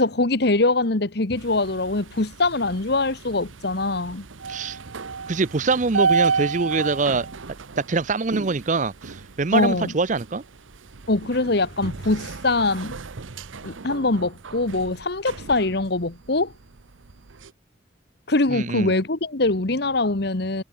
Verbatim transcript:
그래서 거기 데려갔는데 되게 좋아하더라고. 보쌈을 안 좋아할 수가 없잖아. 그치, 보쌈은 뭐 그냥 돼지고기에다가 야채랑 싸먹는 거니까 웬만하면 다 어, 좋아하지 않을까? 어, 그래서 약간 보쌈 한번 먹고, 뭐 삼겹살 이런 거 먹고, 그리고 그 응응. 외국인들 우리나라 오면은